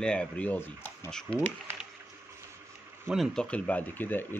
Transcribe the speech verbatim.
لاعب رياضي مشهور. وننتقل بعد كده إلى